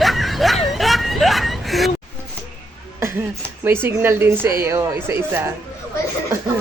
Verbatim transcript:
May signal din siya eh. Oh, isa-isa.